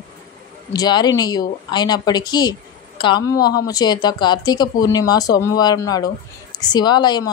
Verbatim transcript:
జారినియు అయినప్పటికీ కామమోహము చేత కార్తీక పూర్ణిమ సోమవారం నాడు శివాలయం